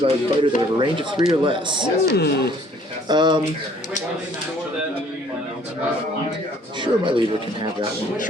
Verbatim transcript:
by a fighter that have a range of three or less. Hmm. Um, sure, my leader can have that one.